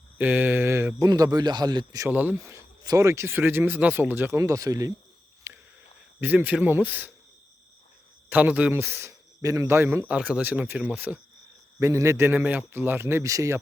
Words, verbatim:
Ee, bunu da böyle halletmiş olalım. Sonraki sürecimiz nasıl olacak onu da söyleyeyim. Bizim firmamız tanıdığımız, benim dayımın arkadaşının firması. Beni ne deneme yaptılar ne bir şey yaptılar.